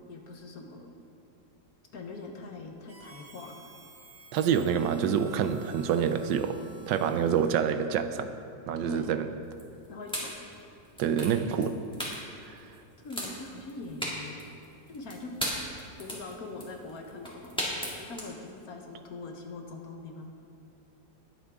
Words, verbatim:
也不是什么，感觉有点太太台化了。它是有那个嘛，就是我看很专业的是有，他把那个肉架在一个架上，然后就是在那边。然后对对对，那很酷。这个好像也看起来就我不知道，跟我在国外看到，但我是在什么土耳其或中东地方